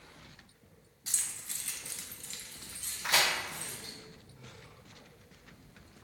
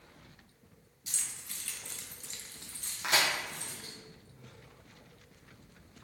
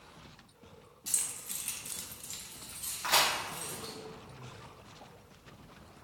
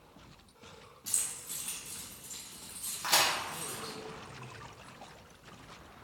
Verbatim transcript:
(no speech)